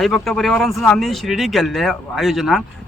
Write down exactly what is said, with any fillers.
साई भक्त परिवारांसून आम्ही शिर्डीक गेल्ले आयोजनाक